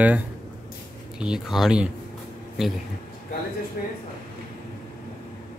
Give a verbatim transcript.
तो ये खाड़ी हैं, ये देखें